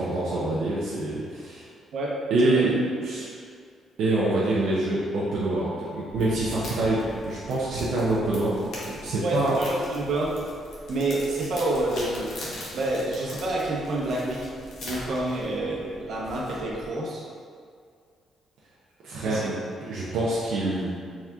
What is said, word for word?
tendance à varier, c'est Ouais, c'est vrai. et et on va dire les jeux open world. Même si Far Cry, je pense que c'est un open world. C'est Ouais, moi pas. je trouve pas. Mais c'est pas au. Ben, je sais pas à quel point de la vie ou quand euh, la map était grosse. Frère, je pense qu'il